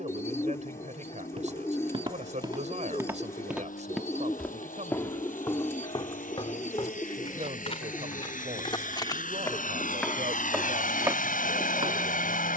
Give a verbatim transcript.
in inventing petty practices, when a sudden desire for something of that sort prompted me to come to you. Known before coming to Florence, you wrought upon that doubt that